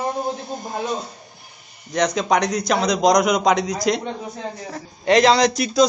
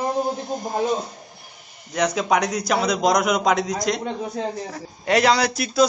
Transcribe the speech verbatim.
খুব ভালো যে আজকে পার্টি দিচ্ছে, আমাদের বড় সড়ো পার্টি দিচ্ছে। এই যে আমাদের চিত্ত